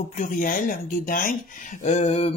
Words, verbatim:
au pluriel, de dingue. Euh,